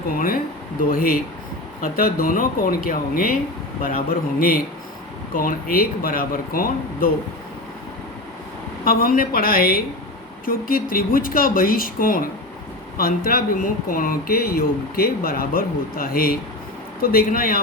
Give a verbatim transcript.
कोण दो है, अतः दोनों कोण क्या होंगे, बराबर होंगे। कोण एक बराबर कोण दो। अब हमने पढ़ा है क्योंकि त्रिभुज का बहिष्कोण अंतराभिमुख कोणों के योग के बराबर होता है। तो देखना यहाँ